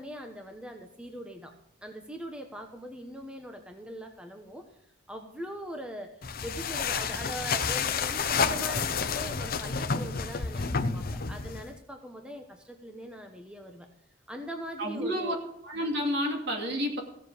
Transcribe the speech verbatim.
அந்த வந்து அந்த சீருடை தான். அந்த சீருடையை பார்க்கும்போது இன்னுமே என்னோட கண்கள்லாம் கலங்கும். அவ்வளோ ஒரு எப்படி சொல்றது, அதை என்னோட பள்ளிக்கூடத்தை தான் நினைச்சு பார்ப்பேன். அதை நினைச்சு பார்க்கும்போது தான் என் கஷ்டத்துலேருந்தே நான் வெளியே வருவேன். அந்த மாதிரி ஒரு அவ்வளோ ஆனந்தமான பள்ளி